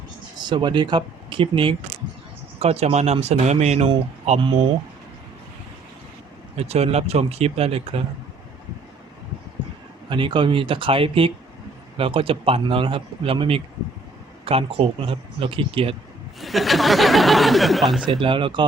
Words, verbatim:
สวัสดีครับคลิปนี้ก็จะมานำเสนอเมนูอ่อมหมูเชิญรับชมคลิปได้เลยครับอันนี้ก็มีตะไคร้พริกแล้วก็จะปั่นแล้วนะครับเราไม่มีการโขลกนะครับเราขี้เกียจ ปั่นเสร็จแล้วแล้วก็